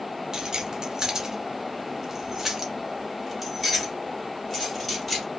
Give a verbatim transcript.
(no speech)